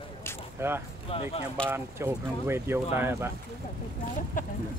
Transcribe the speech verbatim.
Đó, đây nhà ban châu trong video đây bạn.